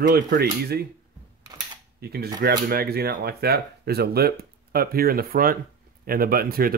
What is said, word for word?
Really pretty easy. You can just grab the magazine out like that. There's a lip up here in the front and the buttons here at the